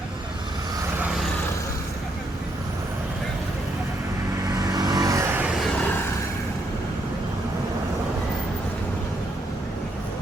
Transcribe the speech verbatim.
(no speech)